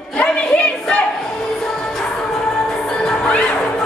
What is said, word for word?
Let me hear you say